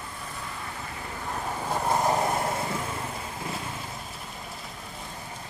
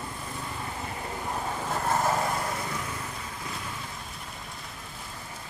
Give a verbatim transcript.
(no speech)